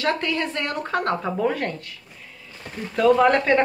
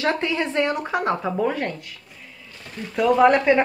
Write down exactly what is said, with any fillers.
Já tem resenha no canal, tá bom, gente? Então vale a pena